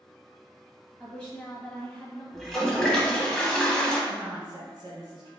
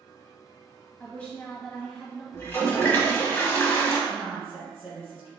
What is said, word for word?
I wish now that I had not. Nonsense, said Missus